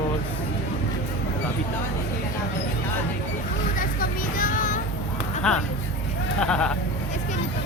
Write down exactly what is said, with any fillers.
Lapit na. Uh, das comida. Ha.